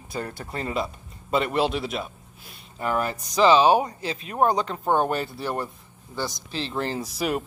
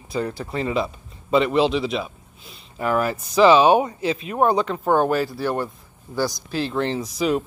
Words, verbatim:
to, to clean it up. But it will do the job. Alright, so if you are looking for a way to deal with this pea green soup